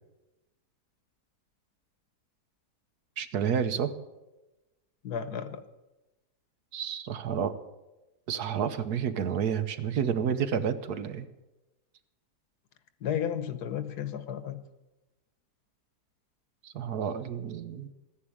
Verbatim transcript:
مش كالهاري صح؟ لا لا لا. صحراء. صحراء في أمريكا الجنوبية، مش أمريكا الجنوبية دي غابات ولا إيه؟ لا يا جدع، مش الدرجات فيها صحراء. صحراء ال...